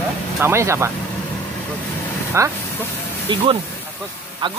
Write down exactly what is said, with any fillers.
Namanya siapa? Hah? Igun. Agus.